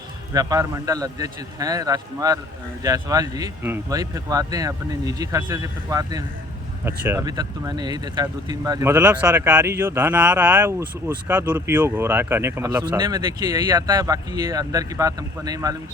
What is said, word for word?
व्यापार मंडल अध्यक्ष हैं राजकुमार जायसवाल जी, वही फेंकवाते हैं, अपने निजी खर्चे से फेंकवाते हैं। अच्छा, अभी तक तो मैंने यही देखा है, दो तीन बार। मतलब सरकारी जो धन आ रहा है उस उसका दुरुपयोग हो रहा है, कहने का मतलब सुनने में देखिए यही आता है, बाकी ये अंदर की बात हमको नहीं मालूम।